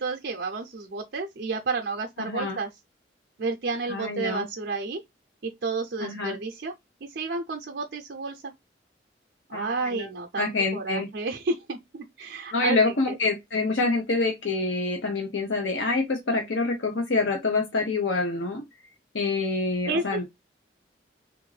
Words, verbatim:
todos que llevaban sus botes y ya para no gastar Ajá. bolsas, vertían el bote Ay, no. de basura ahí y todo su desperdicio Ajá. y se iban con su bote y su bolsa. Ay, Ay no, tan gente. No, y luego como que hay mucha gente de que también piensa de, ay, pues ¿para qué lo recojo si al rato va a estar igual, no? Eh, o sea,